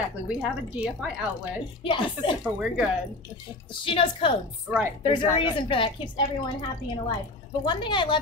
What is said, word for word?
Exactly. We have a D F I outlet. Yes. So we're good. She knows codes. Right. There's exactly. a reason for that. Keeps everyone happy and alive. But one thing I love